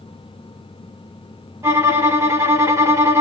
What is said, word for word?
(no speech)